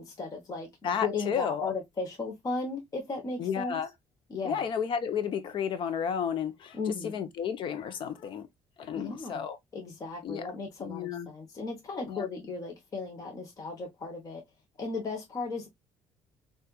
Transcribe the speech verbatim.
instead of, like, That getting that too. artificial fun, if that makes Yeah. sense? Yeah, Yeah. you know, we had to we had to be creative on our own and just Mhm. even daydream or something, and Yeah, so exactly, yeah. that makes a lot of Yeah. sense, and it's kinda cool Yep. that you're, like, feeling that nostalgia part of it, and the best part is